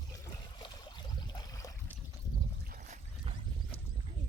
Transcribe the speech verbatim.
(no speech)